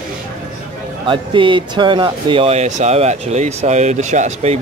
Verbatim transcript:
I did turn up the I S O actually, so the shutter speed